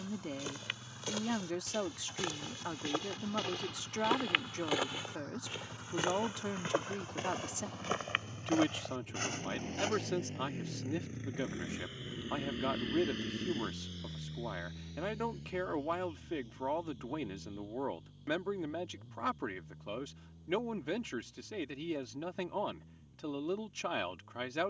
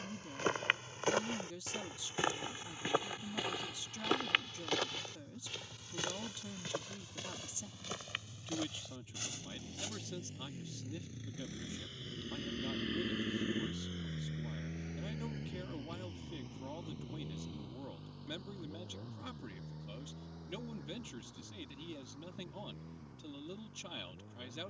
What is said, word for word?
in a day, the younger so extremely ugly that the mother's extravagant joy at the first was all turned to grief about the second. To which Sancho replied, "Ever since I have sniffed the governorship, I have got rid of the humors of a squire, and I don't care a wild fig for all the duennas in the world." Remembering the magic property of the clothes, no one ventures to say that he has nothing on, till a little child cries out